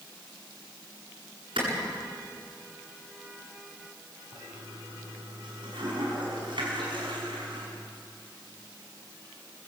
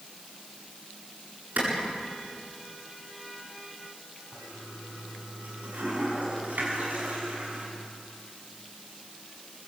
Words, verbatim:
(no speech)